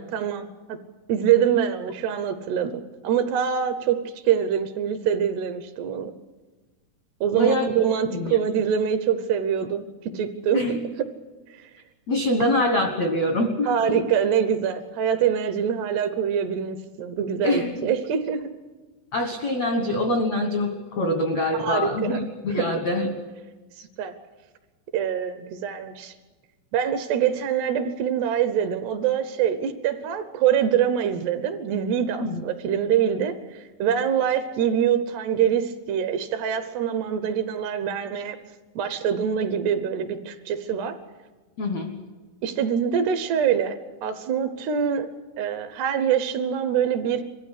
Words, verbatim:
Tamam. Ha- İzledim ben onu. Şu an hatırladım. Ama ta çok küçükken izlemiştim. Lisede izlemiştim onu. O zaman Bayağı romantik iyi. komedi izlemeyi çok seviyordum. Küçüktüm. Düşün ben hala seviyorum. Harika, ne güzel. Hayat enerjini hala koruyabilmişsin. Bu güzel bir şey. Aşka inancı, olan inancımı korudum galiba Harika. bu yerde. Süper. Ee, güzelmiş. Ben işte geçenlerde bir film daha izledim. O da şey, ilk defa Kore drama izledim. Diziydi aslında, film değildi. When Life Give You Tangerines diye, işte hayat sana mandalinalar vermeye başladığında gibi böyle bir Türkçesi var. Hı hı. İşte dizide de şöyle, aslında tüm e, her yaşından böyle bir